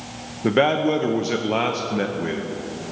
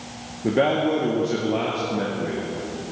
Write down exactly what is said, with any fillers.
The bad weather was at last met with.